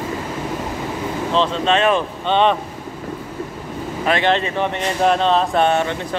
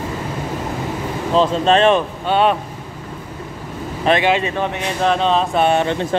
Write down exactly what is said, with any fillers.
Oh, saan tayo? Ah, hi guys, dito kami ngayon sa, ano, ha, sa Robinson.